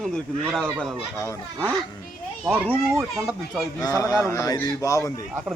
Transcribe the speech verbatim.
దొరికింది నూట యాభై రూపాయలలో. అవును రూము ఇది బాగుంది. అక్కడ